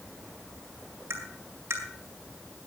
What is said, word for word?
(no speech)